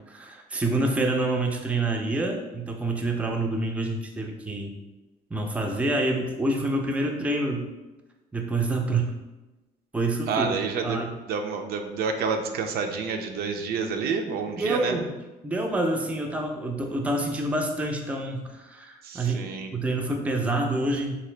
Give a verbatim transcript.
Segunda-feira normalmente eu treinaria, então como eu tive prova no domingo, a gente teve que não fazer. Aí hoje foi meu primeiro treino depois da prova. Foi Ah, sofrido, daí vou já deu, falar. deu, uma- deu, deu aquela descansadinha de dois dias ali, ou um dia, né? Deu, deu, mas assim, eu tava, eu, tô- eu tava sentindo bastante, então a gente, o Sim. treino foi pesado hoje.